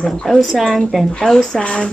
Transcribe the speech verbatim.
one thousand, ten thousand,